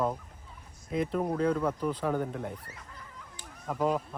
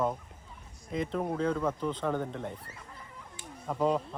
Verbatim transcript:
ഏറ്റവും കൂടിയ ഒരു പത്ത് ദിവസമാണ് ഇതിൻ്റെ ലൈഫ്. അപ്പോൾ